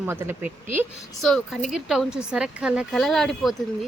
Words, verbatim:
మొదలుపెట్టి so Kanigiri town చూసారా కల కలలాడిపోతుంది.